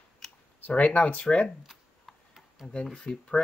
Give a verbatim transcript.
So right now it's red. And then if we press